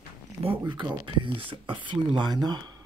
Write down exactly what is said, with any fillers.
what we've got is a flue liner